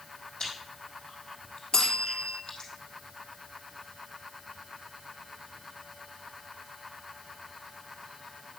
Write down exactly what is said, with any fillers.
(no speech)